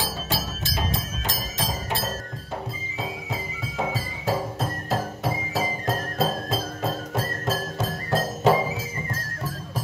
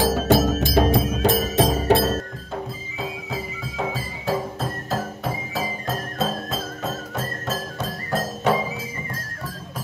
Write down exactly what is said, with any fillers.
(no speech)